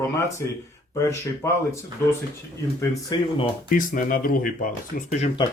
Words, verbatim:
Пронації перший палець досить інтенсивно тисне на другий палець. Ну, скажімо так,